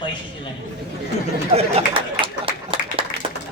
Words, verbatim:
पैसे दिला